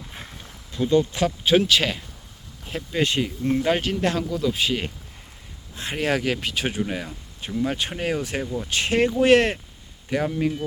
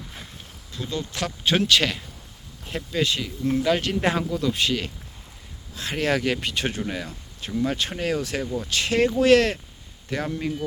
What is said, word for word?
부도탑 전체 햇볕이 응달진데 한 곳 없이 화려하게 비춰주네요. 정말 천혜요새고 최고의 대한민국